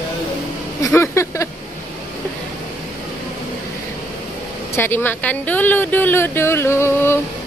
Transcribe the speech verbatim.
Cari makan dulu, dulu, dulu.